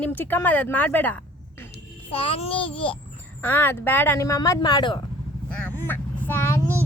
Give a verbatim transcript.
ನಿಮ್ಮ ಚಿಕ್ಕಮ್ಮದ ಅದು ಮಾಡಬೇಡ. ಹಾಂ ಅದು ಬೇಡ, ನಿಮ್ಮ ಅಮ್ಮದು ಮಾಡು.